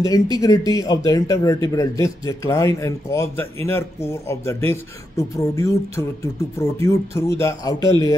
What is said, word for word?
The integrity of the intervertebral disc decline and cause the inner core of the disc to protrude through, to, to protrude through the outer layer